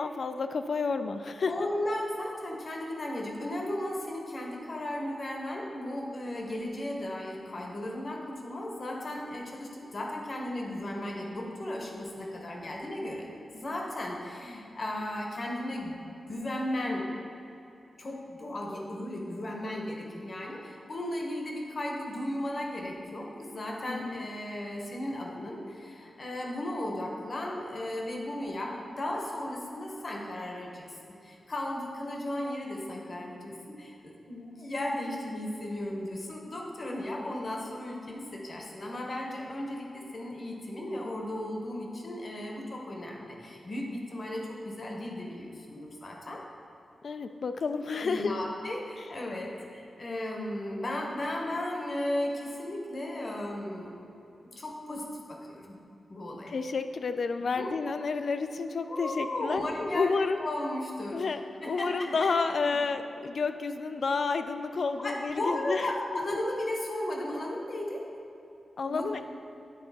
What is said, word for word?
Fazla kafa yorma. Onlar zaten kendiliğinden gelecek. Önemli olan senin kendi kararını vermen, bu, eee, geleceğe dair kaygılarından kurtulman. Zaten, eee, çalıştık zaten kendine güvenmen, yani doktora aşamasına kadar geldiğine göre zaten, aaa, kendine güvenmen çok doğal, ya öyle güvenmen gerekir yani. Bununla ilgili de bir kaygı duymana gerek yok. Zaten, eee, senin alanın. Eee, buna odaklan, eee, ve bunu yap. Daha sonrasında sen karar vereceksin. Kaldı kalacağın yeri de sen karar vereceksin. Yer değiştirmeyi seviyorum diyorsun. Doktoranı yap, ondan sonra ülkeni seçersin. Ama bence öncelikle senin eğitimin ve orada olduğun için, eee, bu çok önemli. Büyük bir ihtimalle çok güzel dil de biliyorsundur zaten. Evet, bakalım. Yani, evet. Emm, ben ben ben, eee, kesinlikle, emm, çok pozitif bakıyorum bu olaya. Teşekkür ederim. Verdiğin öneriler için çok teşekkürler. Umarım Umarım yardımcı olmuştur. umarım daha, eee, gökyüzünün daha aydınlık olduğu Ay, bir bu günde arada alanını bile sormadım. Alanın neydi? Alanım Dok